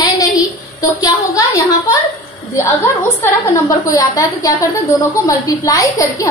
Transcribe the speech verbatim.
है नहीं, तो क्या होगा यहाँ पर, अगर उस तरह का नंबर कोई आता है तो क्या करते हैं, दोनों को मल्टीप्लाई करके